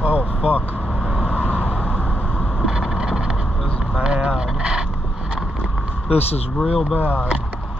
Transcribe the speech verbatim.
Oh fuck. This is bad. This is real bad.